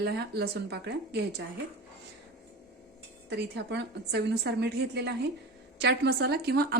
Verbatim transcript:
लसूण पाकळ्या घ्यायच्या आहेत. तर इथे आपण चवीनुसार मीठ घेतलेलं आहे. चाट मसाला किंवा